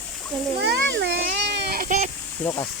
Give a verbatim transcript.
Mama. Si Lucas.